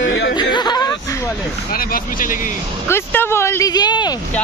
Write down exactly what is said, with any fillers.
अरे बस में चलेगी, कुछ तो बोल दीजिए।